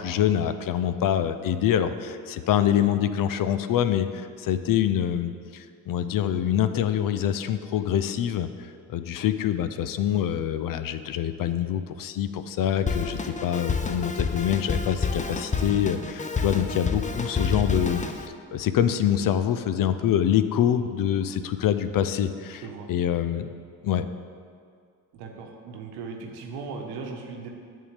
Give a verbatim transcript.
plus jeune a clairement pas, heu, aidé. Alors, c'est pas un élément déclencheur en soi, mais ça a été une, heu, on va dire, une intériorisation progressive, heu, du fait que, bah, de toute façon, heu, voilà, j'ét j'avais pas le niveau pour ci, pour ça, que j'étais pas, heu, bonne en taille humaine, que j'avais pas ces capacités, heu, tu vois? Donc il y a beaucoup ce genre de c'est comme si mon cerveau faisait un peu, heu, l'écho de ces trucs-là du passé Je vois. et hem, ouais. D'accord, donc heu, effectivement, heu, déjà j'en suis dé